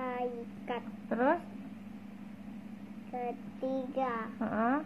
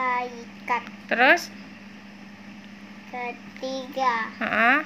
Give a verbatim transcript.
Ikat. Terus? Ketiga. Ha-ha.